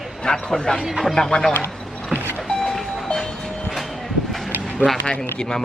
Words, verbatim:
นัดคนดังคนดังมานอนเวลาไทยให้มึงกินมา